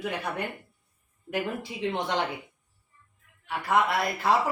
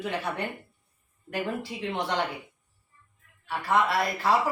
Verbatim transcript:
জোরে খাবেন, দেখবেন ঠিকই মজা লাগে। আর খাওয়া খাওয়ার